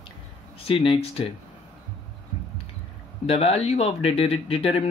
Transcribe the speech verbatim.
See next. The value of the determinant